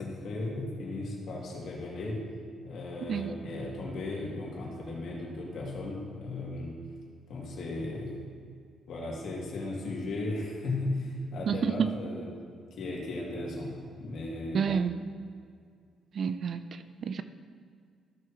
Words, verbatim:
Après, finissent par se révéler euh, Oui. et tomber donc entre les mains de d'autres personnes. Euh, donc c'est voilà, c'est c'est un sujet à débattre euh, qui est, qui est intéressant. Mais bon. Oui, exact. Exact.